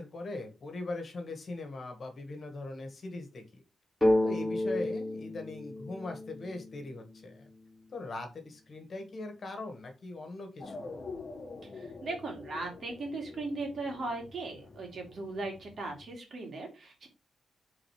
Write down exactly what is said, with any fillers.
পরে পরিবারের সঙ্গে সিনেমা বা বিভিন্ন ধরনের সিরিজ দেখি। তো এই বিষয়ে ইদানিং ঘুম আসতে বেশ দেরি হচ্ছে। তো রাতের স্ক্রিনটাই কি এর কারণ নাকি অন্য কিছু? দেখুন, রাতে কিন্তু স্ক্রিন দেখলে হয় কি, ওই যে ব্লু লাইট যেটা আছে স্ক্রিনের